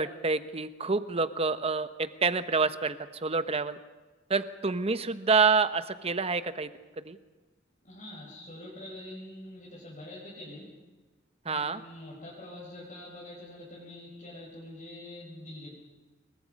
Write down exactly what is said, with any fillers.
भेटतंय, की खूप लोकं अ, एकट्याने प्रवास करतात, सोलो ट्रॅव्हल. तर तुम्ही सुद्धा असं केलं आहे का काही कधी? हां, सोलो ट्रॅव्हलिंग म्हणजे तसं बऱ्याचदा केली आहे. पण हां. मोठा प्रवास जर का बघायचा झाला तर मी केलाय तो म्हणजे दिल्लीत.